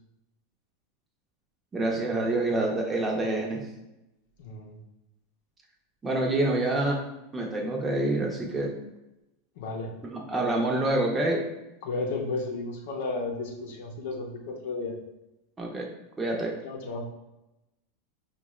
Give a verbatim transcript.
Gracias a Dios y la- el A D N. Mm, Bueno, Gino, ya me tengo que ir, así que vale. hablamos luego, ¿ok? Cuídate, pues seguimos con la discusión filosófica otro día. Ok, cuídate. Chao, chao.